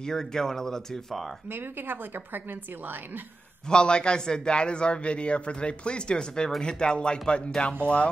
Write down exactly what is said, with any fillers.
You're going a little too far. Maybe we could have like a pregnancy line. Well, like I said, that is our video for today. Please do us a favor and hit that like button down below.